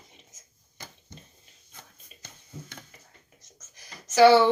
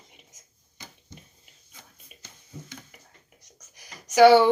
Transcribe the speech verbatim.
So